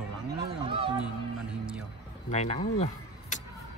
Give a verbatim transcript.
Nắng nữa, nhìn màn hình nhiều. Này nắng rồi.